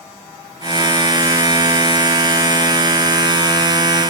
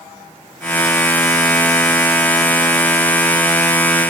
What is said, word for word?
(no speech)